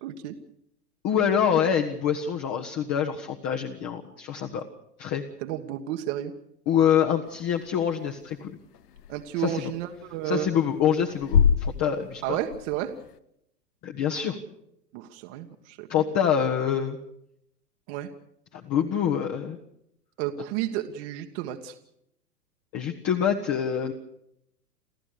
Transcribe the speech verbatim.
OK. Ou alors, ouais, une boisson genre soda, genre Fanta, j'aime bien, c'est toujours sympa, frais. Tellement bobo, sérieux? Ou heu, un petit un petit Orangina, c'est très cool. Un petit Ça, c'est bon. Orangina, Ça, c'est heu bobo. Orangina, c'est bobo. Fanta, abuse Ah pas. ouais? C'est vrai? Bah, bien sûr. Bon, j'en sais rien, je savais pas. Fanta, heu, Ouais. c'est pas bobo, heu, Heu, quid du jus de tomate? jus de tomate, heu